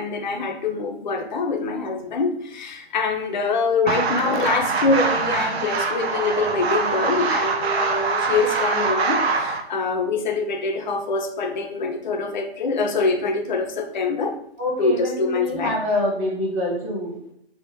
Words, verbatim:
and then I had to move Varda with my husband. And uh, right now, last year only, I am blessed with a little baby girl, and uh, she is turned one. Uh, we celebrated her first birthday twenty-third of April, uh, sorry, twenty-third of September, two Okay, just two even months we back. have a baby girl too.